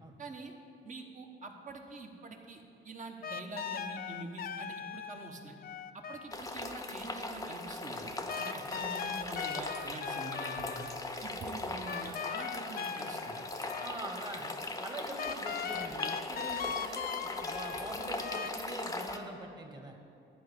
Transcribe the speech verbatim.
కానీ మీకు అప్పటికి, ఇప్పటికి ఇలాంటి డైలాగులన్నీ ఈ మిమీస్ అంటే ఇప్పుడు కాలం వస్తున్నాయి. అప్పటికి ఇప్పటికి ఏమైనా చేంజ్ అనేది కనిపిస్తుందా? ఆ! అలా అలాగే ఇప్పుడు జమానా పట్టింది కదా!